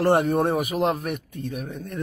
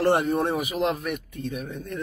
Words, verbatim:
Allora ti volevo solo avvertire,